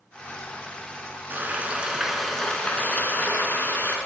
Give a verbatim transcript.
(no speech)